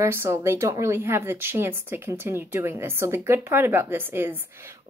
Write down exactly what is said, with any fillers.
Universal, they don't really have the chance to continue doing this. So the good part about this is